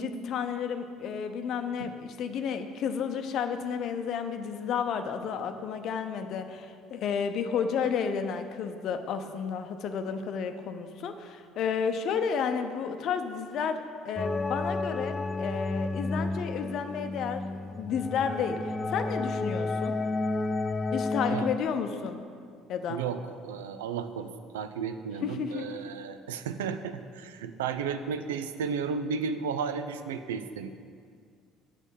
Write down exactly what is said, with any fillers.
ciddi tanelerim e, bilmem ne, işte yine Kızılcık Şerbeti'ne benzeyen bir dizi daha vardı, adı aklıma gelmedi. E, bir hoca ile evlenen kızdı aslında, hatırladığım kadarıyla konusu. E, şöyle yani bu tarz diziler e, bana göre e, izlence, izlenmeye değer diziler değil. Sen ne düşünüyorsun? Hiç takip ediyor musun? Ya da? Yok, e, Allah korusun takip etmiyorum. Takip etmek de istemiyorum. Bir gün bu hale düşmek de istemiyorum.